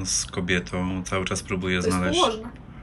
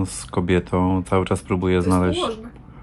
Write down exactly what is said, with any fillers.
z kobietą cały czas próbuję znaleźć